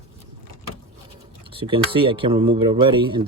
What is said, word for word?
As you can see, I can remove it already. And